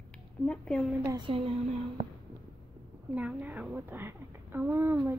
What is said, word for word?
I'm not feeling the best right now, now. Now, now, what the heck? I want to like